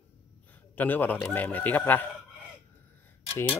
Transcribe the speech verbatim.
cho nước vào rồi để mềm để tí gấp ra thì nó